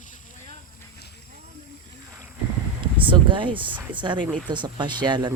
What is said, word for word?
So guys, isa rin ito sa pasyalan